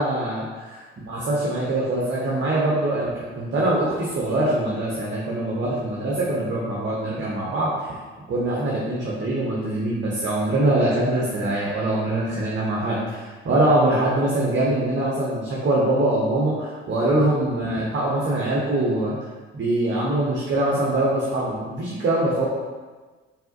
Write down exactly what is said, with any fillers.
ما حصلش معايا كده خالص. انا كان معايا برضو، أنا ك- كنت انا واختي الصغيره في المدرسه، يعني كنا مع بعض في المدرسه، كنا بنروح مع بعض نرجع مع بعض. كنا احنا الاثنين شاطرين وملتزمين، بس عمرنا ما اخدنا استدعاء ولا عمرنا اتخانقنا مع حد، ولا عمر حد مثلا جاب مننا مثلا شكوى لبابا او ماما وقالوا لهم آه، الحقوا مثلا عيالكم بيعملوا مشكله مثلا ضربوا اصحابهم. مفيش الكلام ده خالص.